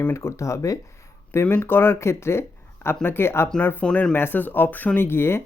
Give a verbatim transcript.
Payment করতে হবে। Payment করার ক্ষেত্রে আপনাকে আপনার ফোনের মেসেজ অপশনে গিয়ে